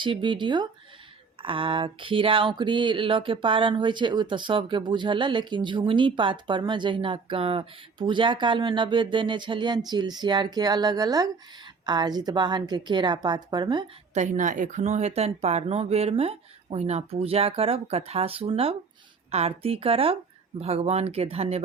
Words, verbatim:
छी वीडियो आ खीरा औंकरी ल के पारण होइ छै ओ तऽ सबके बुझल है, लेकिन झुंगनी पात पर में जहिना पूजा काल में नैवेद्य देने छलियनि चिल सियार के अलग अलग आ जितवाहन के केरा पात पर में, तहिना एखनो हेतनि पारनो बेर में ओहिना पूजा करब, कथा सुनब, आरती करब, भगवान के धन्यवाद